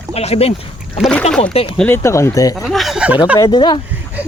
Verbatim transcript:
Malaki din. Maliit ang konti. Maliit ang konti. Pero pwede na.